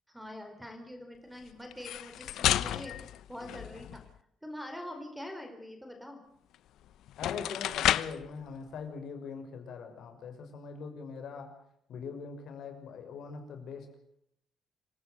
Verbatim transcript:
हाँ यार, thank you, तुम इतना हिम्मत दे रहे हो मुझे सुनने के लिए, बहुत जरूरी था। तुम्हारा हॉबी क्या है बाय द वे, ये तो बताओ। अरे तुम्हें पता ही है कि मैं हमेशा ही वीडियो गेम खेलता रहता हूँ, तो ऐसा समझ लो कि मेरा वीडियो गेम खेलना एक वन ऑफ द बेस्ट